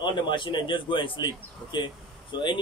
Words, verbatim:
on the machine and just go and sleep. Okay, so any